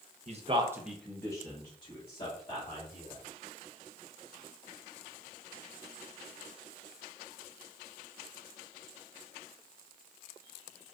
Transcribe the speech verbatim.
He's got to be conditioned to accept that idea.